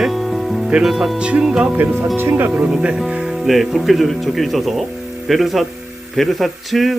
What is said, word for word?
베르사츠인가 베르사체인가 그러는데 네 그렇게 적혀 있어서 베르사 베르사츠